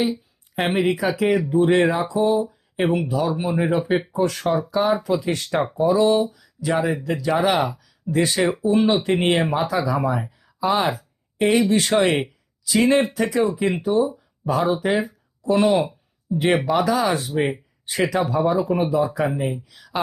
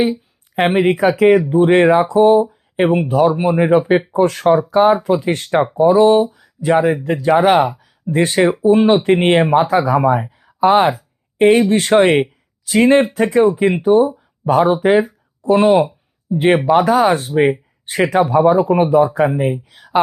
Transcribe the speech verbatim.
আমেরিকাকে দূরে রাখো এবং ধর্মনিরপেক্ষ সরকার প্রতিষ্ঠা করো, যারা যারা দেশের উন্নতি নিয়ে মাথা ঘামায়। আর এই বিষয়ে চীনের থেকেও কিন্তু ভারতের কোনো যে বাধা আসবে সেটা ভাবারও কোনো দরকার নেই।